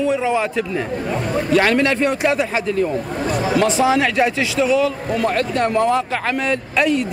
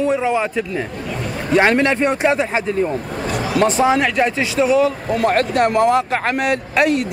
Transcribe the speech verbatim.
وين رواتبنا؟ يعني من ألفين وثلاثة لحد اليوم مصانع جاي تشتغل وما عندنا مواقع عمل. أي